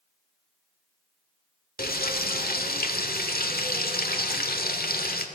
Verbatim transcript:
(no speech)